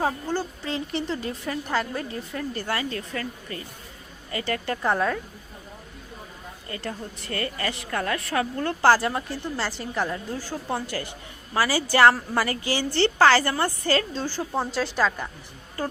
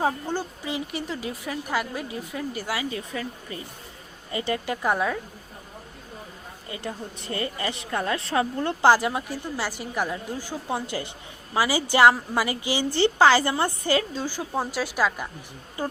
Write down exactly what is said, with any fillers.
সবগুলো প্রিন্ট কিন্তু ডিফারেন্ট থাকবে, ডিফারেন্ট ডিজাইন, ডিফারেন্ট প্রিন্ট। এটা একটা কালার, এটা হচ্ছে অ্যাশ কালার। সবগুলো পাজামা কিন্তু ম্যাচিং কালার। দুশো পঞ্চাশ মানে জাম মানে গেঞ্জি পায়জামা সেট দুশো পঞ্চাশ টাকা।